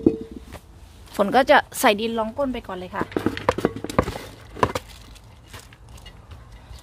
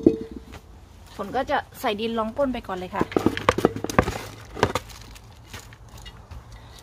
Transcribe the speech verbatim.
ฝนก็จะใส่ดินรองก้นไปก่อนเลยค่ะ